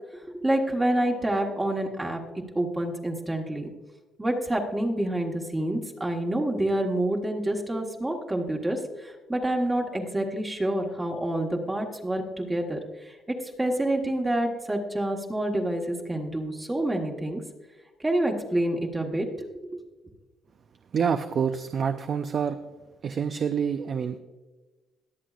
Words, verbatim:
Like when I tap on an app, it opens instantly. What's happening behind the scenes? I know they are more than just a small computers, but I'm not exactly sure how all the parts work together. It's fascinating that such a small devices can do so many things. Can you explain it a bit? Yeah, of course, smartphones are essentially, I mean,